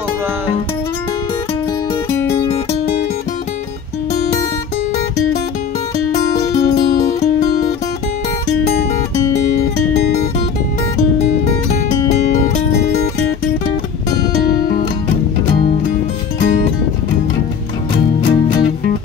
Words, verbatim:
(no speech)